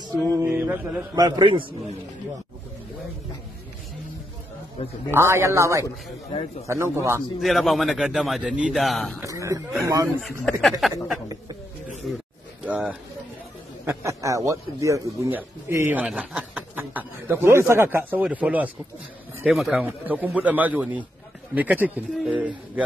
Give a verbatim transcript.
My prince. Ah, yalla bai. Sannan ku ba. Zai raba mana gardama da ni da Manu. What dear Ibunya? Eh mana. Da kun saka ka saboda followers ku. Taimaka mu. Ta kun buɗe majo ne. Me kace kin? Eh